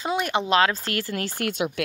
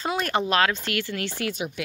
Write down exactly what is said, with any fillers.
definitely a lot of seeds, and these seeds are big.